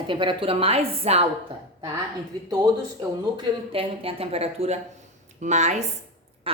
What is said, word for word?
A temperatura mais alta, tá? Entre todos, é o núcleo interno que tem a temperatura mais